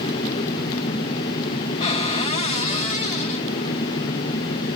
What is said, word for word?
(no speech)